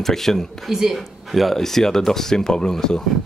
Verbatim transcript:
infection. Is it? Yeah, I see other dogs, same problem also.